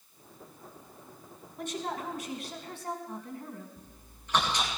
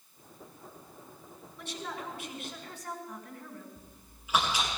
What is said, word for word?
When she got home, she shut herself up in her room.